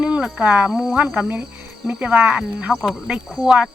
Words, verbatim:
นึงแล้วก็หมู่หั่นก็มีมีแต่ว่าอันเฮาก็ได้คั่ว